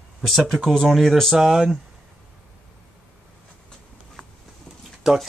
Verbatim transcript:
receptacles on either side. Duct